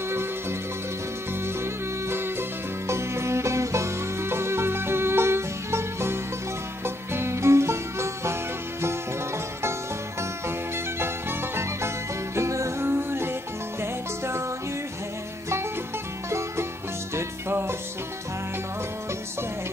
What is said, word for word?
For some time on the stage.